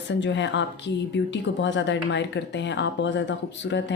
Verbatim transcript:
जो है आपकी ब्यूटी को बहुत ज़्यादा एडमायर करते हैं, आप बहुत ज़्यादा खूबसूरत हैं।